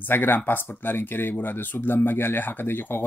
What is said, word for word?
zagram pasportlaring kerak bo'ladi, sudlanmaganlik haqidagi qog'oz